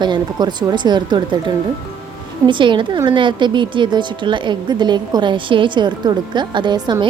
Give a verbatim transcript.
അപ്പോൾ ഞാനിപ്പോൾ കുറച്ചുകൂടെ ചേർത്ത് കൊടുത്തിട്ടുണ്ട്. ഇനി ചെയ്യണത് നമ്മൾ നേരത്തെ ബീറ്റ് ചെയ്ത് വെച്ചിട്ടുള്ള എഗ്ഗ് ഇതിലേക്ക് കുറേശ്ശേ ചേർത്ത് കൊടുക്കുക. അതേസമയം